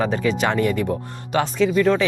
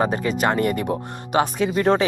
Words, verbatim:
আপনাদেরকে জানিয়ে দিব। তো আজকের ভিডিওটা